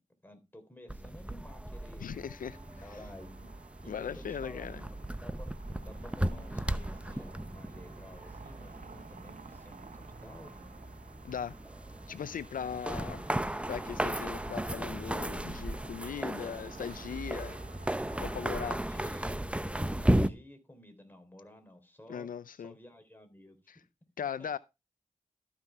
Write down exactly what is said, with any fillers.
Tá- Tô começando a animar a querer parar aí. E Vale a deixa eu te pena, falar, cara. dá pra, dá pra tomar um jeito mais legal assim, né? Também sem muito sal. Dá. Tipo assim, pra, pra aquecer de comida, estadia, pra morar. Estadia e comida, não, morar não, Ah, só, não, só sim. viajar mesmo. Cara, dá.